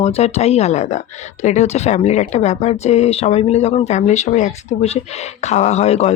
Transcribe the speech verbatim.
মজাটাই আলাদা। তো এটা হচ্ছে ফ্যামিলির একটা ব্যাপার যে সবাই মিলে যখন ফ্যামিলির সবাই একসাথে বসে খাওয়া হয়, গল্প